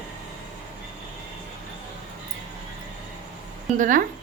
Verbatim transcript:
বন্ধুরা